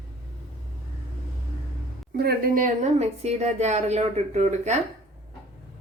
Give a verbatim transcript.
ബ്രെഡിനെ ഒന്ന് മിക്സിയുടെ ജാറിലോട്ട് ഇട്ട് കൊടുക്കാം.